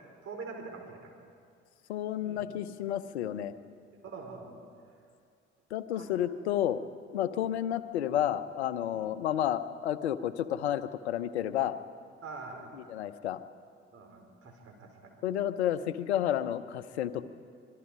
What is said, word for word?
そうめんだけじゃなくて。そんな気しますよね。だとすると、まあ、透明になってれば、あのまあまあ、ある程度こうちょっと離れたところから見てればいいじゃないですか。それで例えば関ヶ原の合戦と